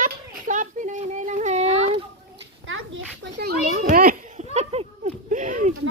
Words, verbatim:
Stop, pinay-inay lang ha. Tapos gift ko sa iyo.